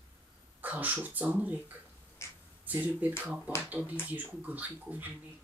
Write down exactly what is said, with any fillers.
Քաշով ծանր եք, ձերը պետք է պարտադիր երկու գլխի կողմ լինի։